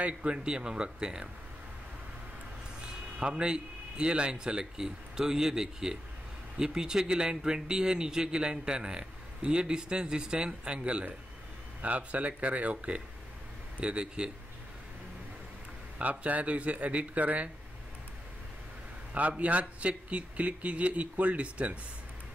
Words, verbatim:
एक twenty M M रखते हैं, हमने ये लाइन सेलेक्ट की तो ये देखिए ये पीछे की लाइन ट्वेंटी है, नीचे की लाइन टेन है, ये डिस्टेंस डिस्टेंस एंगल है। आप सेलेक्ट करें ओके, ये देखिए आप चाहें तो इसे एडिट करें। आप यहाँ चेक की क्लिक कीजिए इक्वल डिस्टेंस,